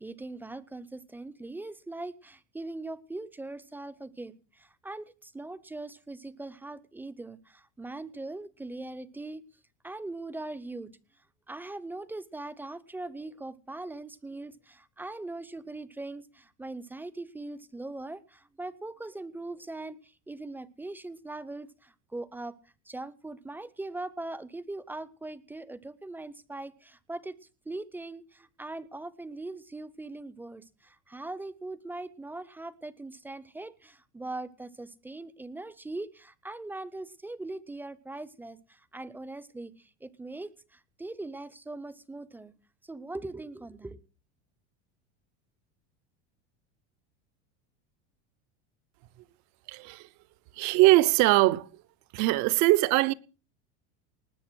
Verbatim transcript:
Eating well consistently is like giving your future self a gift. And it's not just physical health either. Mental clarity and mood are huge. I have noticed that after a week of balanced meals and no sugary drinks, my anxiety feels lower, my focus improves, and even my patience levels go up. Junk food might give up a, give you a quick do- a dopamine spike, but it's fleeting and often leaves you feeling worse. Healthy food might not have that instant hit, but the sustained energy and mental stability are priceless. And honestly, it makes daily life so much smoother. So, what do you think on that? Yes, so since early